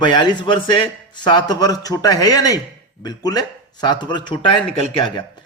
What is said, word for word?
बयालीस वर्ष है, सात वर्ष छोटा है या नहीं? बिल्कुल है, सात वर्ष छोटा है, निकल के आ गया।